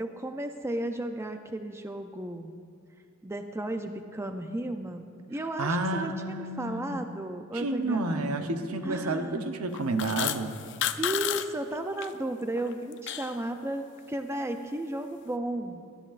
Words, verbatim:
Eu comecei a jogar aquele jogo Detroit Become Human. E eu acho ah, que você já tinha me falado. Não, é, achei que você tinha conversado que eu tinha te recomendado. Isso, eu tava na dúvida. Eu vim te chamar pra... Porque, velho, que jogo bom.